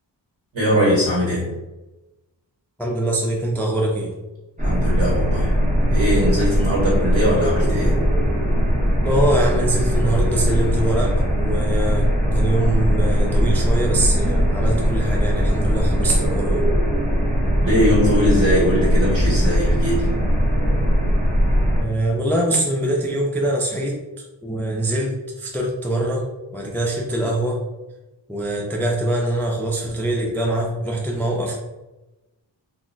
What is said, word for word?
ايه يا ريس عامل ايه؟ الحمد لله صديق، انت اخبارك ايه؟ الحمد لله والله. ايه نزلت النهارده الكلية ولا عملت ايه؟ اه يا عم، نزلت النهارده سلمت الورق وكان يوم طويل شويه، بس عملت كل حاجه يعني الحمد لله خلصت اللي ورايا. ليه يوم طويل ازاي؟ قول لي كده ماشي ازاي احكيلي. أه والله بص، من بدايه اليوم كده انا صحيت ونزلت فطرت بره، وبعد كده شربت القهوه واتجهت بقى ان انا خلاص في طريق للجامعه، رحت الموقف.